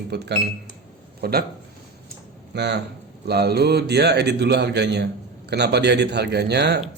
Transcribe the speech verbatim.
inputkan produk. Nah, lalu dia edit dulu harganya. Kenapa dia edit harganya?